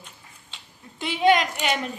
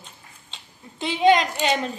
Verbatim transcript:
Tuy e mình